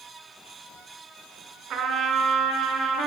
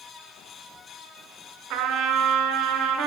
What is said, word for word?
(no speech)